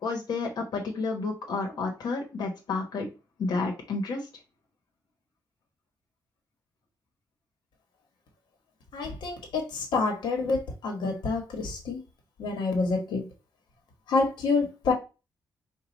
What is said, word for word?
Was there a particular book or author that sparked that interest? I think it started with Agatha Christie when I was a kid. Hercule Poirot